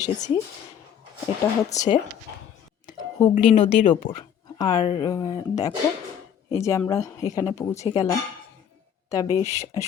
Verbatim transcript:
এসেছি। এটা হচ্ছে হুগলি নদীর ওপর। আর দেখো এই যে আমরা এখানে পৌঁছে গেলাম, তা বেশ